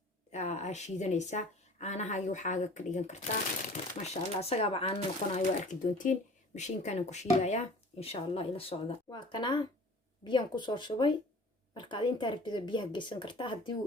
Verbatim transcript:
aa shiidanaysaa caanaha iyo waxaaga ka dhigan kartaa ma sha Allah asagaaba caano noqonayo waa arki doontiin mishiinkan ku shiidaya insha Allah ila socda waa kana biyan ku soo shubay marka inta rabtida biyaha geysan kartaa hadii